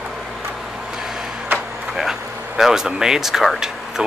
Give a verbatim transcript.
Yeah, that was the maid's cart.